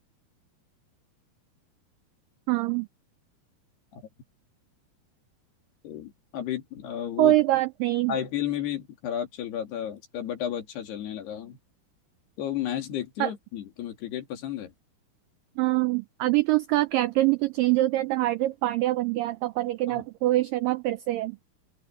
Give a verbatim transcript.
हाँ। तो अभी अ, वो कोई बात नहीं। आईपीएल में भी खराब चल रहा था उसका, बट अब अच्छा चलने लगा। तो मैच देखती हो? अ- नहीं, तुम्हें क्रिकेट पसंद है? हाँ, अभी तो उसका कैप्टन भी तो चेंज हो गया था, हार्दिक पांड्या बन गया था पर, लेकिन अब रोहित शर्मा फिर से है।